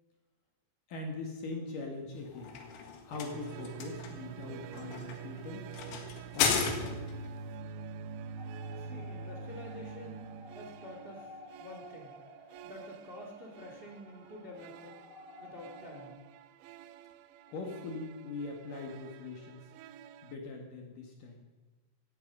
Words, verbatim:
And the same challenge again, how to focus without harming people. See, industrialization has taught us one thing, that the cost of rushing into development without planning. Hopefully, we apply those lessons better than this time.